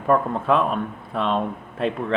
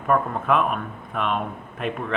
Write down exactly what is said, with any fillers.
Parker McCollum called paper